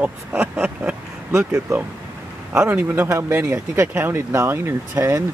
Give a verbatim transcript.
Look at them. I don't even know how many. I think I counted nine or ten.